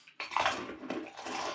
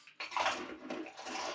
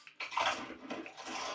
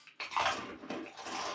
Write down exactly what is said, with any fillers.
(no speech)